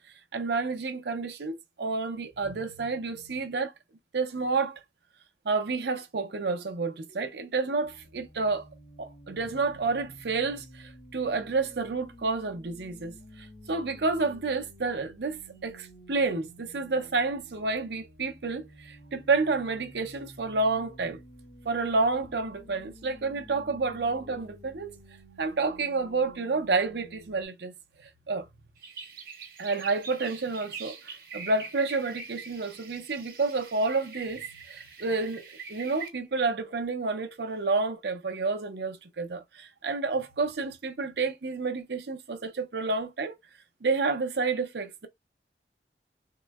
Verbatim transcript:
and managing conditions. On the other side, you see that there's not, uh, we have spoken also about this, right? It does not it uh, does not, or it fails to address the root cause of diseases. So because of this, the this explains, this is the science why we people depend on medications for long time, for a long term dependence. Like when you talk about long term dependence, I'm talking about, you know, diabetes mellitus, uh, and hypertension also, uh, blood pressure medications also. We see because of all of this, uh, you know, people are depending on it for a long time, for years and years together. And of course, since people take these medications for such a prolonged time, they have the side effects.